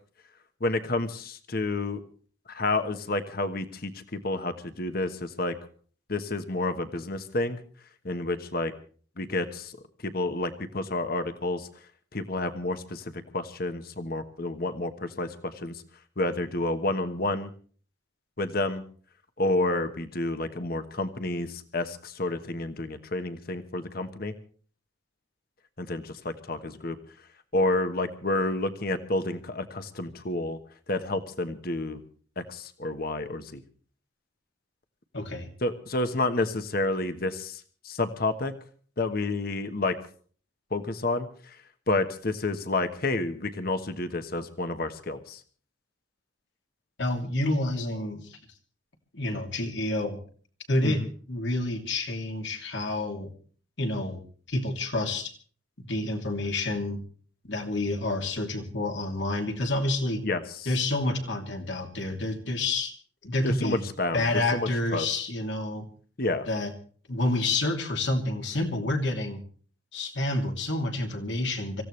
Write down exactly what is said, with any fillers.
when it comes to how it's like how we teach people how to do this is like, this is more of a business thing in which like we get people, like we post our articles, people have more specific questions or more want more personalized questions. We either do a one-on-one with them, or we do like a more companies-esque sort of thing and doing a training thing for the company. And then just like talk as a group. Or like we're looking at building a custom tool that helps them do X or Y or Z. Okay. So, so it's not necessarily this subtopic that we like focus on, but this is like, hey, we can also do this as one of our skills. Now, utilizing, you know, G E O, could mm-hmm. it really change how, you know, people trust the information that we are searching for online? Because obviously, yes, there's so much content out there. There, there's there could be so bad there's actors, so you know, yeah, that when we search for something simple, we're getting spammed with so much information that